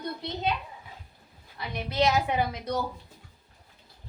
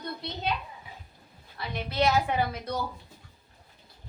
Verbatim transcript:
તું પીહે અને બે અસર અમે દો